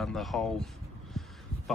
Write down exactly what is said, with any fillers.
and the whole